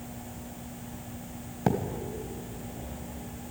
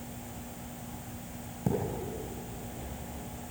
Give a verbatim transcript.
(no speech)